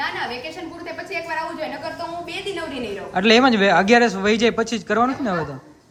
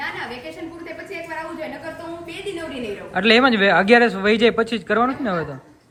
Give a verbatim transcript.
ના ના વેકેશન પૂરું થાય પછી એકવાર આવવું જોઈએ, નકર તો હું બે દી નવરી નહીં રહું. એટલે એમ જ અગિયારસ વહી જાય પછી જ કરવાનું છે ને હવે તો.